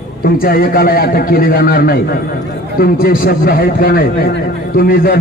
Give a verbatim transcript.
तुमच्या एकाला अटक केली जाणार नाही। तुमचे शब्द आहेत का नाही? तुम्ही जर